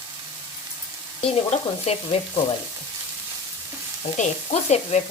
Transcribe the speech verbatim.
దీన్ని కూడా కొంచెంసేపు వేపుకోవాలి, అంటే ఎక్కువసేపు వేపు